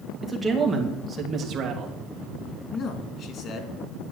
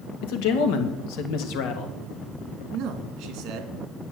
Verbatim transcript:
"It's a gentleman," said Missus Rattle. "No," she said.